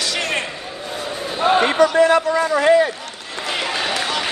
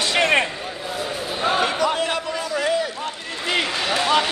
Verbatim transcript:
Keep her bent up around her head.